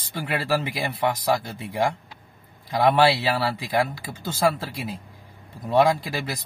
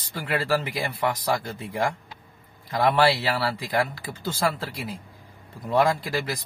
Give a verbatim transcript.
Pengkreditan B K M fasa ketiga, ramai yang nantikan keputusan terkini pengeluaran K W S